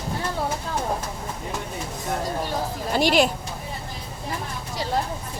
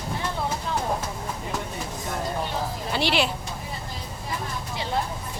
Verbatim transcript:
ห้าโลละเก้าร้อยอันนี้ดิเจ็ดร้อยหกสิบ